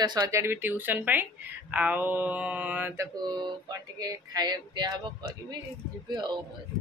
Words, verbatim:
सजाड़ी tuition पाई आउ ताको कौन टिके खाया दिया हम करी जीवी।